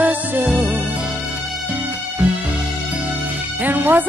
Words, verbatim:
show. And was